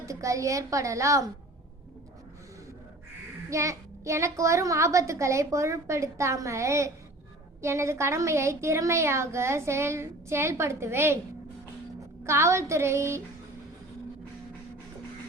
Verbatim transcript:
ஆபத்துக்கள் ஏற்படலாம். எனக்கு வரும் ஆபத்துக்களை பொருட்படுத்தாமல் எனது கடமையை திறமையாக செயல் செயல்படுத்துவேன். காவல்துறை